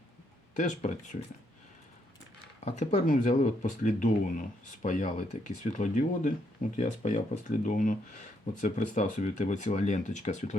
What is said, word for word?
теж працює. А тепер ми взяли от послідовно, спаяли такі світлодіоди. От я спаяв послідовно. Оце, представ собі, у тебе ціла ленточка світлодіодів.